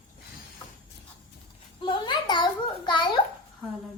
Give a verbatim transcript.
mamma डाळू गाळू हा